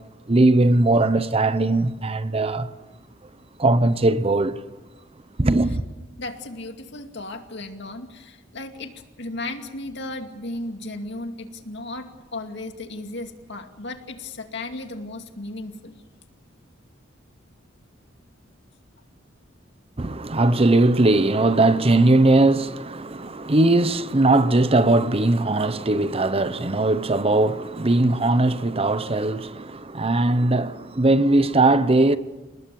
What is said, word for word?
live in more understanding and uh, compensate world. That's a beautiful thought to end on. Like it reminds me that being genuine, it's not always the easiest path, but it's certainly the most meaningful. Absolutely, you know, that genuineness is not just about being honesty with others, you know, it's about being honest with ourselves. And when we start there,